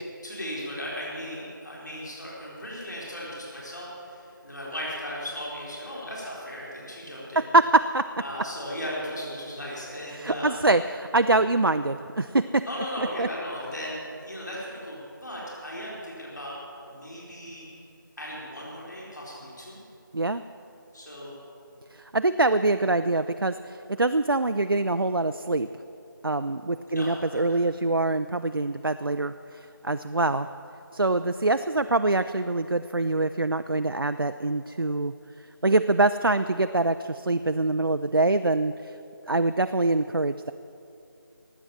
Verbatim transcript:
two days, but I, I may I may start. Originally, I started just myself, and then my wife kind of saw me and said, "Oh, that's not fair." Then she jumped in. Uh, so yeah, which was, which was nice. And I'd uh, say, I doubt you minded. oh no, no, yeah, no. Then you know that's pretty cool. But I am thinking about maybe adding one more day, possibly two. Yeah. So I think that would be a good idea because it doesn't sound like you're getting a whole lot of sleep um, with getting up as early as you are and probably getting to bed later as well. So the siestas are probably actually really good for you if you're not going to add that into, like if the best time to get that extra sleep is in the middle of the day, then I would definitely encourage that.